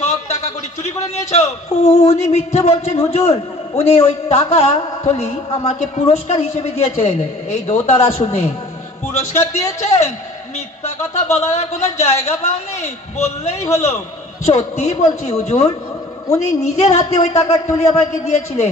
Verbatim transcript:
সব টাকা করি চুরি করে নিয়েছো? উনি মিথ্যে বলছেন হুজুর, উনি ওই টাকা থলি আমাকে পুরস্কার হিসেবে দিয়েছিলেন এই দোতারা শুনে। পুরস্কার দিয়েছেন? মিথ্যা কথা বলার কোনো জায়গা পাওনি, বললেই হলো। সত্যি বলছি হুজুর, উনি নিজের হাতে ওই টাকার থলি আমাকে দিয়েছিলেন।